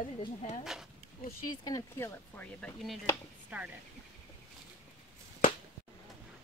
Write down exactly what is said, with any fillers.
Cut it in half? Well, she's going to peel it for you, but you need to start it.